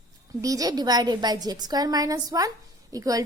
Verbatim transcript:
dz divided by z square minus one equal